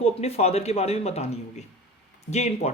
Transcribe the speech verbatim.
को अपने फादर के बारे में बतानी होगी, ये इंपॉर्टेंट